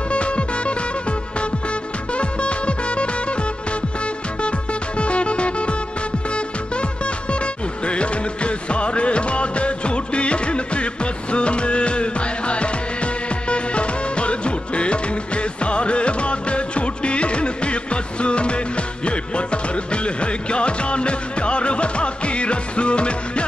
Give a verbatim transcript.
इनके सारे वादे झूठी इनकी कसमें, और झूठे इनके सारे वादे झूठी इनकी कसमें। ये पत्थर दिल है क्या जाने प्यार वफा की रस्म में।